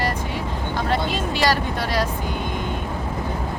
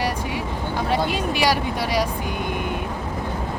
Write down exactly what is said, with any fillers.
আছি আমরা ইন্ডিয়ার ভিতরে আছি।